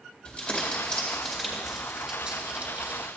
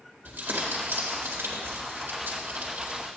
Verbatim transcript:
(no speech)